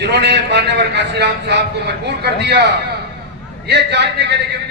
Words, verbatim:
जिन्होंने मान्यवर काशीराम साहब को मजबूर कर दिया ये जानने के लिए